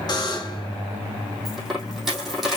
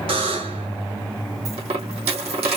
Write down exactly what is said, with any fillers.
(no speech)